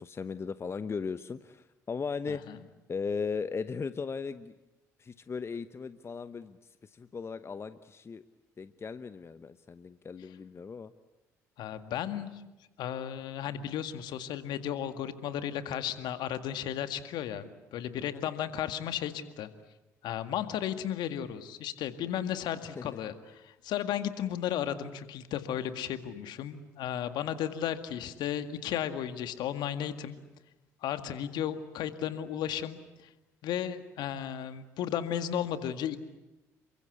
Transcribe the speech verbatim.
sosyal medyada falan görüyorsun. Ama hani Aha. e, E-Devlet Onay'la hiç böyle eğitime falan böyle spesifik olarak alan kişi denk gelmedim yani ben. Sen denk geldin mi bilmiyorum ama. Ee, Ben e, hani biliyorsun bu sosyal medya algoritmalarıyla karşına aradığın şeyler çıkıyor ya. Böyle bir reklamdan karşıma şey çıktı. Ee, Mantar eğitimi veriyoruz. İşte bilmem ne sertifikalı. Sonra ben gittim bunları aradım çünkü ilk defa öyle bir şey bulmuşum. Ee, Bana dediler ki işte iki ay boyunca işte online eğitim artı video kayıtlarına ulaşım ve e, buradan mezun olmadan önce